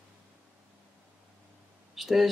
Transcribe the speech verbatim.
esteja